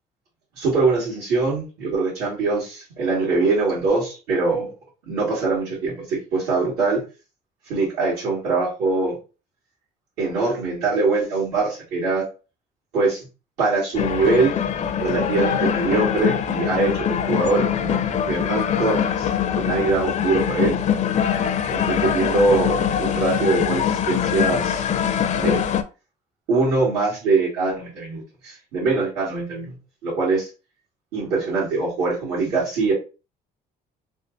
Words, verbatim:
Súper buena sensación. Yo creo que Champions el año que viene o en dos, pero no pasará mucho tiempo. Este equipo está brutal. Flick ha hecho un trabajo enorme en darle vuelta a un Barça que era, pues, para su nivel relativamente mediocre y ha hecho que jugadores que Ferran Torres, que nadie daba un duro por él, están teniendo un ratio de buenas asistencias de uno más de cada noventa minutos, de menos de cada noventa minutos, lo cual es impresionante. O jugadores como Eric García,